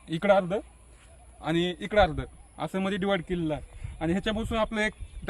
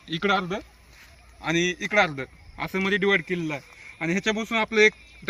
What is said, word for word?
इकडं अर्ध आणि इकडं अर्ध असं मध्ये डिवाइड केलेलं आहे. आणि ह्याच्यापासून आपलं एक